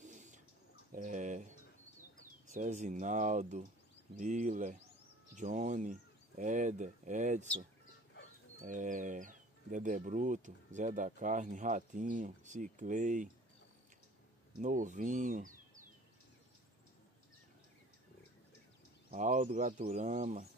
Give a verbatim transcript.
é, Cezinaldo, Lila, Johnny, Éder, Edson, é, Dedé Bruto, Zé da Carne, Ratinho, Ciclei, Novinho, Aldo Gaturama,